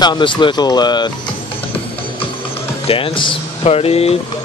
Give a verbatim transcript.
Found this little uh, dance party